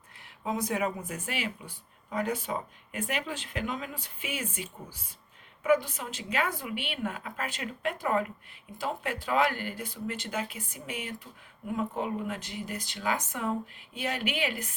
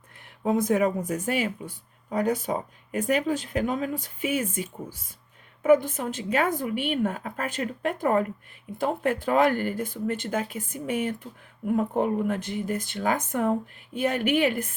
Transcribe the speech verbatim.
Vamos ver alguns exemplos? Olha só, exemplos de fenômenos físicos. Produção de gasolina a partir do petróleo. Então, o petróleo ele é submetido a aquecimento, numa coluna de destilação, e ali ele